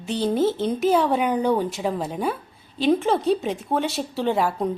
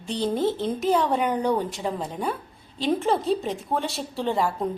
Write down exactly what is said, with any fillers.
దీన్ని ఇంటి ఆవరణలో ఉంచడం వలన ఇంట్లోకి ప్రతికూల శక్తులు రాకుండా